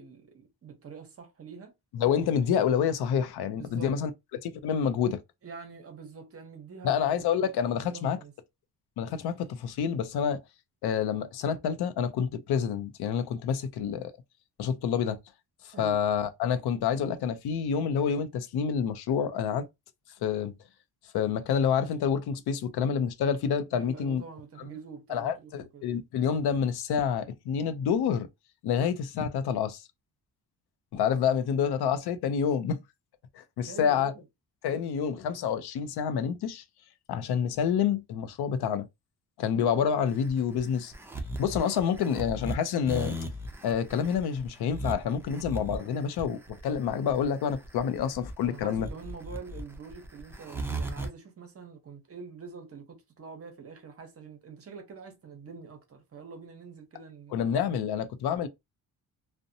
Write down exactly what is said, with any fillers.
بالطريقة الصح ليها. لو أنت مدّيها أولوية صحيحة، يعني أنت بتدّيها بالضبط. مثلًا تلاتين في المِيّة من مجهودك. يعني آه بالضبط، يعني مدّيها لأ أنا عايز أقول لك أنا ما دخلتش معاك ف ما دخلتش معاك في التفاصيل، بس أنا آآ لمّا السنة التالتة أنا كنت president يعني أنا كنت ماسك ال النشاط الطلابي ده، حلو. فأنا كنت عايز أقول لك أنا في يوم اللي هو يوم التسليم المشروع، أنا قعدت في في المكان اللي هو عارف أنت الworking space والكلام اللي بنشتغل فيه ده بتاع أيوه الmeeting، طبعًا بتحجزوا أنا وبتاع قعدت تروحوا وكده. ال في اليوم ده من الساعة اتنين الضهر لغاية الساعة تلاتة العصر. أنت عارف بقى من اتنين الضهر لتلاتة العصر تاني يوم مش تاني ساعة، يوم! تاني يوم خمسة وعشرين ساعة ما نمتش عشان نسلِّم المشروع بتاعنا، كان بيبقى عبارة عن فيديو business بُص أنا أصلًا ممكن يعني عشان حاسس إن آآ الكلام هنا مش مش هينفع، إحنا ممكن ننزل مع بعضينا يا باشا وأتكلم معاك بقى أقول لك بقى أنا كنت باعمل إيه أصلًا في كل آه الكلام بس ده. كمان موضوع ال الproject اللي أنت يعني عايز أشوف مثلًا كنت إيه الresult اللي كنتم تطلعوا بيها في الآخر، حاسس عشان أنت شكلك كده عايز تندّمني أكتر، فيالّا بينا ننزل كده ن كنا بنعمل أنا كنت باعمل